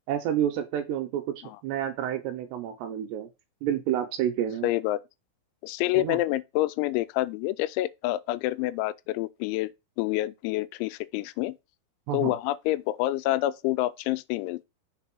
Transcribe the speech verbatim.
ऐसा भी हो सकता है कि उनको कुछ हाँ नया ट्राई करने का मौका मिल जाए। बिल्कुल आप सही कह रहे हैं। सही बात। इसीलिए है ना? मैंने मेट्रोस में देखा भी है, जैसे अ, अगर मैं बात करूँ टीयर टू या टीयर थ्री सिटीज में, हाँ तो हाँ वहाँ पे बहुत ज्यादा फूड ऑप्शंस नहीं मिलते।